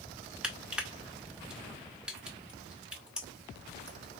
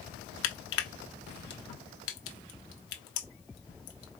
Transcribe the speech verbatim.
(no speech)